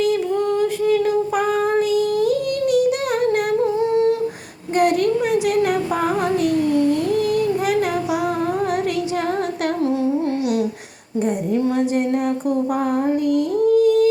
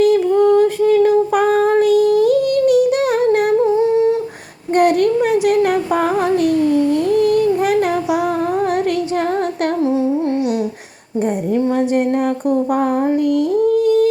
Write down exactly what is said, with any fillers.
భూషణు పాలి నిదానము గరిమజన పాలి ఘన పారిజాతము గరిమజనకు పాలి